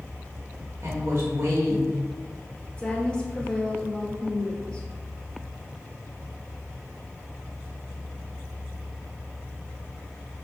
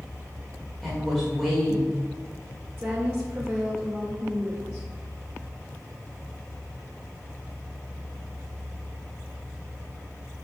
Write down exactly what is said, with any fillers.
and was waiting. Sadness prevailed among communities.